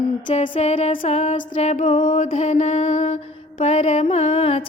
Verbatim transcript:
పంచశరశాస్త్రబోధన పరమా